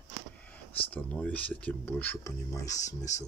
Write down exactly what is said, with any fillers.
становишься, тем больше понимаешь смысл.